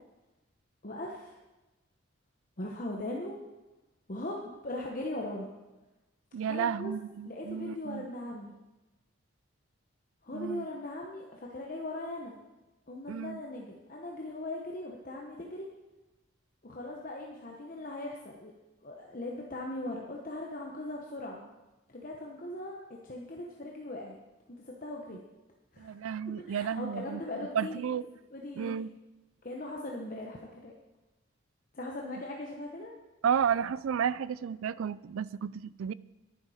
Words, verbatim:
وقف ورفع ودانه وهوب راح جري وراه. يا انا لهوي. ببص لقيته بيجري ورا ابن عمي، هو بيجري ورا ابن عمي فكان جاي ورايا انا. قمنا أمم. طلعنا نجري، انا اجري هو يجري وبنت عمي تجري، وخلاص بقى ايه مش عارفين اللي هيحصل. لقيت بنت عمي ورا، قلت هرجع انقذها بسرعه، رجعت انقذها اتشنكلت في رجلي وقعت، كنت سبتها وجريت. يا لهوي يا هو لهوي يا الكلام ده لهوي، بقاله كتير، فكرتيني. ودي أمم. كأنه حصل امبارح فاكراه. انت حصل معاكي حاجه شبه كده؟ اه انا حصل معايا حاجه شبه كده، كنت بس كنت في ابتدائي.